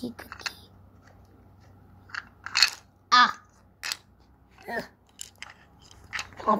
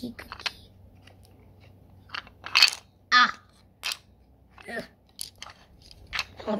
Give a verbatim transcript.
cookie, cookie. Ah. Ugh. Oh.